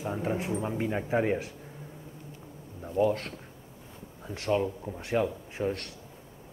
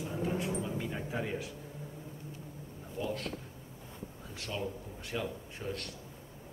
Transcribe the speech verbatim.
Estan transformant vint hectàrees de bosc en sòl comercial. Això és